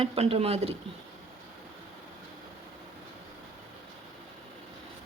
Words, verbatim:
add பண்ணுற மாதிரி